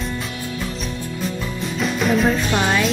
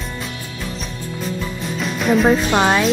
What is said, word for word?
Number five.